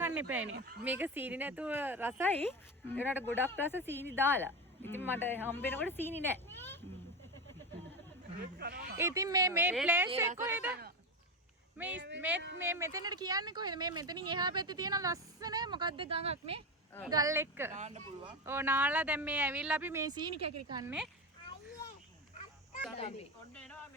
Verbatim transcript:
කන්න එපානේ. මේක සීනි නැතුව රසයි. ඒකට ගොඩක් රස සීනි දාලා. ඉතින් මට හම්බ වෙනකොට සීනි නැහැ. ඉතින් මේ මේ ප්ලේස් එක කොහෙද? මේ මේ මේ මෙතනට කියන්නේ කොහෙද? මේ මෙතනින් එහා පැත්තේ තියෙන ලස්සන මොකද්ද ගඟක් නේ? ගල් එක්ක. නාන්න පුළුවන්. ඕ නාලා දැන් මේ ඇවිල්ලා අපි මේ සීනි කැකිරි කන්නේ.